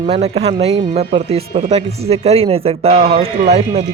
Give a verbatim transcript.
मैंने कहा नहीं, मैं प्रतिस्पर्धा किसी से कर ही नहीं सकता, हॉस्टल लाइफ में भी